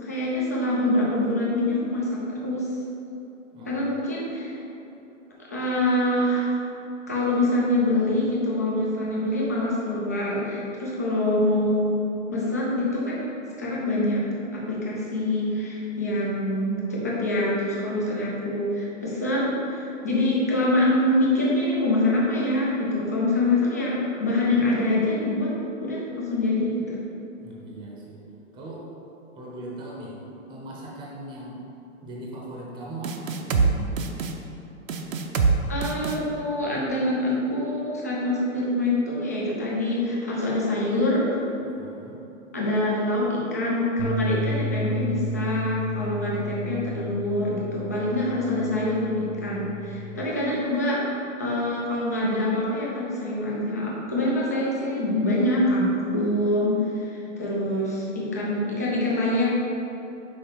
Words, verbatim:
Kayaknya selama beberapa bulan ini aku masak terus. Karena Oh. mungkin, eee, kalau misalnya beli gitu, kalau misalnya beli malas keluar. Terus kalau mau mesen gitu kan sekarang banyak aplikasi yang cepet ya. Terus kalau misalnya aku pesen, jadi kelamaan mikirnya nih mau makan apa ya, gitu. Kalau misalnya masak ya bahan yang ada aja dibuat, udah langsung jadi gitu. Nah, iya sih. Kalau kalau boleh tahu nih, eee, masakan yang jadi favorit kamu apa sih? Eee, menu andalan aku saat masak di rumah itu, ya itu tadi, harus ada sayur, Mhm. ada lauk ikan, kalau nggak ada ikan ya tempe bisa, kalau nggak ada tempe ya telur gitu, paling nggak harus ada sayur dan ikan. Tapi kadang juga, eee, kalau nggak ada apa-apa ya paling sayur aja. Kebanyakan sayur sini banyak, kangkung, terus ikan ikan ikan layang.